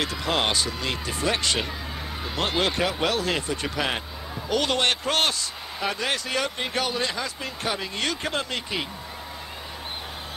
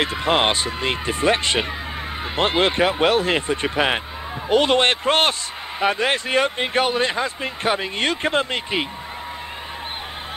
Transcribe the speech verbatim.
The pass and the deflection, it might work out well here for Japan. All the way across, and there's the opening goal, and it has been coming. Yukima Miki